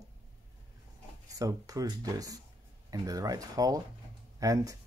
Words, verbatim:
So push this in the right hole and